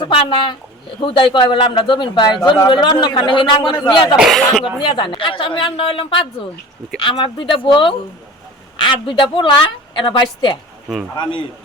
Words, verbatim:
পানা হুদাই কয় বলে আমরা জমিন পাই জমি হইলে অন্যখানে হয়ে নাঙ্গল নিয়ে যাবো নাঙ্গল নিয়ে যায় না। আসামি আমরা হইলাম পাঁচজন, আমার দুইটা বউ আর দুইটা পোলা, এরা বাইশটা।